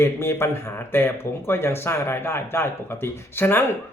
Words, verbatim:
มีปัญหาแต่ผมก็ยังสร้างรายได้ได้ปกติฉะนั้น